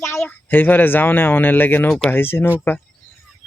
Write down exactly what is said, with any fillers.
সেই পারে যাও না অনেক লাগে নৌকা হয়েছে নৌকা